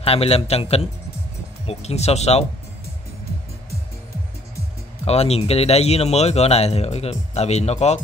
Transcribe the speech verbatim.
hai mươi lăm chân kính, một chín sáu sáu. Các bạn nhìn cái đáy dưới nó mới cỡ này thì tại vì nó có